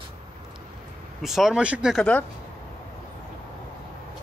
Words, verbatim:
Bu sarmaşık ne kadar?